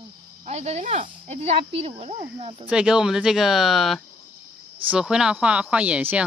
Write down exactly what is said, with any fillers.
再给我们的这个死灰呢画画眼线。